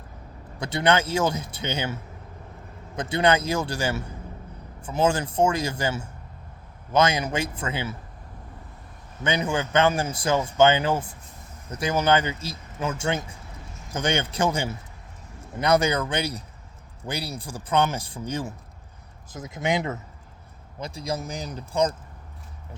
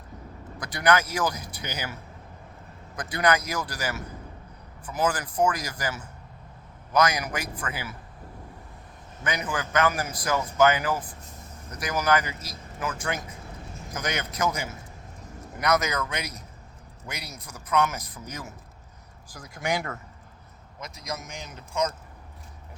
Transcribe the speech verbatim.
But do not yield to him, but do not yield to them, for more than forty of them lie in wait for him, men who have bound themselves by an oath that they will neither eat nor drink till they have killed him. And now they are ready, waiting for the promise from you. So the commander let the young man depart.